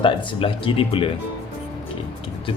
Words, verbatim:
Tak di sebelah kiri pula. Okay, kita